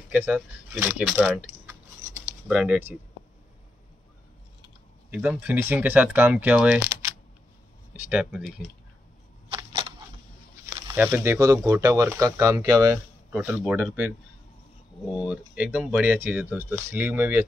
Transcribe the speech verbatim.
के साथ ये देखिए ब्रांड ब्रांडेड चीज, एकदम फिनिशिंग के साथ काम किया हुआ है। इस टाइप में देखिए, यहाँ पे देखो तो गोटा वर्क का काम किया हुआ है टोटल बॉर्डर पे, और एकदम बढ़िया चीज़ है दोस्तों। स्लीव में भी